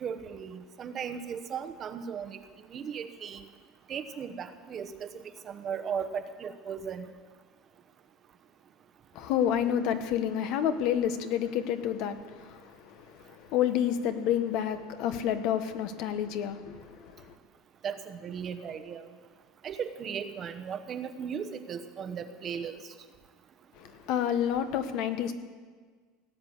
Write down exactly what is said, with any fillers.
Totally. Sometimes a song comes on, it immediately takes me back to a specific summer or particular person. Oh, I know that feeling. I have a playlist dedicated to that. Oldies that bring back a flood of nostalgia. That's a brilliant idea. I should create one. What kind of music is on the playlist? A lot of nineties